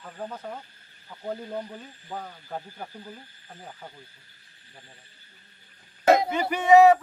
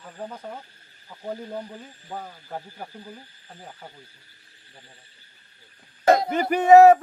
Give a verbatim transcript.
হাজৰা মাছ আঁকোৱালি ল'ম বুলি বা গাদীত ৰাখিম বুলি আমি আশা কৰিছোঁ। ধন্যবাদ।